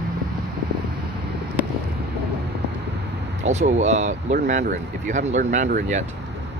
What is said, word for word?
Also, uh, learn Mandarin. If you haven't learned Mandarin yet,